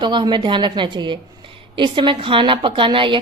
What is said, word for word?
का हमें ध्यान रखना चाहिए। इस समय खाना पकाना या